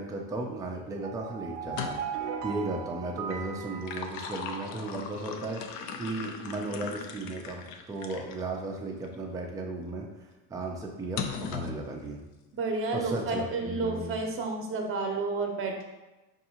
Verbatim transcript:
करता हूँ, गाने प्ले करता हूँ, लेट जाता हूँ, ये करता हूँ मैं। तो भजन सुन दूँगा कुछ करने में तो बहुत होता है कि मन हो रहा है कुछ पीने का, तो ग्लास वास लेके अपना बैठ गया रूम में, आराम से पिया और गाने लगा लिए। बढ़िया, और सच लोफाई लोफाई सॉन्ग्स लगा लो और बैठ